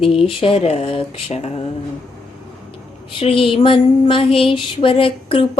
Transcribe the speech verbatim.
देशरक्षा। श्रीमन्महेश्वर कृपा